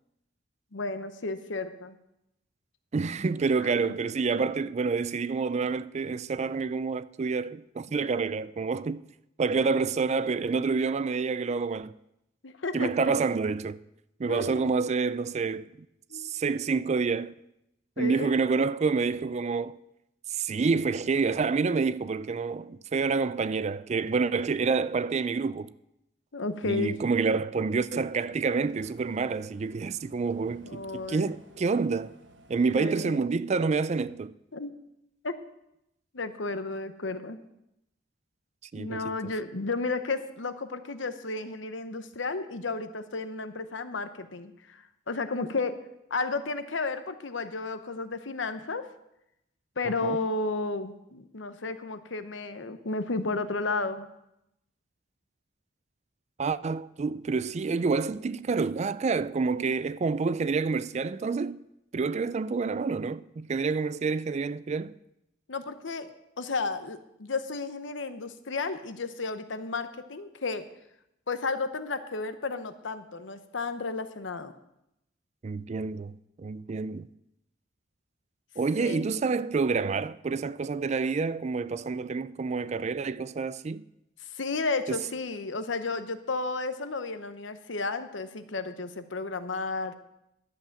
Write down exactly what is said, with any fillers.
Bueno, sí es cierto. Pero claro, pero sí, y aparte, bueno, decidí como nuevamente encerrarme como a estudiar otra carrera, como para que otra persona pero en otro idioma me diga que lo hago mal. Que me está pasando, de hecho. Me pasó como hace, no sé, seis, cinco días. Un viejo que ¿Sí? no conozco me dijo como, sí, fue heavy. O sea, a mí no me dijo porque no, fue una compañera, que bueno, es que era parte de mi grupo. Ok. Y como que le respondió sarcásticamente, súper mal, así yo quedé así como, "Weón, ¿qué, qué, Uy. qué, qué onda? En mi país tercermundista no me hacen esto". De acuerdo, de acuerdo. Sí, fue No, yo, chistoso. yo mira que es loco porque yo estudié ingeniería industrial y yo ahorita estoy en una empresa de marketing. O sea, como que algo tiene que ver porque igual yo veo cosas de finanzas, Ajá. pero no sé, como que me, me fui por otro lado. Ah, tú, pero sí, yo igual sentí que, claro, ah, claro, como que es como un poco ingeniería comercial entonces, pero igual creo que está un poco de la mano, ¿no? Ingeniería comercial, ingeniería industrial. No, porque, o sea, yo estoy en ingeniería industrial y yo estoy ahorita en marketing, que pues algo tendrá que ver, pero no tanto, no es tan relacionado. Entiendo, entiendo. Oye, ¿y tú Sí. sabes programar por esas cosas de la vida, como de pasando temas como de carrera y cosas así? Sí, de hecho Pues, sí, o sea, yo, yo todo eso lo vi en la universidad, entonces sí, claro, yo sé programar,